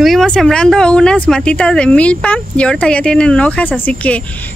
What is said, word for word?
Estuvimos sembrando unas matitas de milpa y ahorita ya tienen hojas, así que